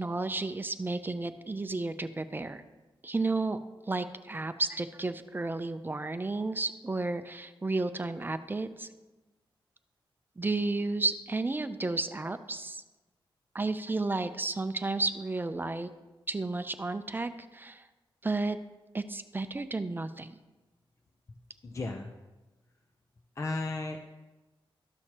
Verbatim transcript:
Technology is making it easier to prepare. You know, like apps that give early warnings or real time updates. Do you use any of those apps? I feel like sometimes we rely too much on tech, but it's better than nothing. Yeah, I